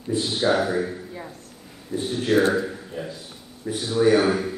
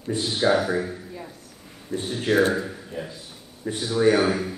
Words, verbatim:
Missus Godfrey. Yes. Mister Jarrett. Yes. Missus Leone.